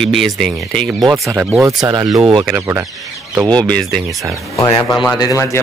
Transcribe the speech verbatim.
बेच देंगे, ठीक है। बहुत सारा बहुत सारा लो वगैरह पड़ा तो वो बेच देंगे सारा। और यहाँ पर हमारे